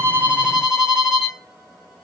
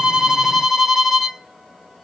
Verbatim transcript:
(no speech)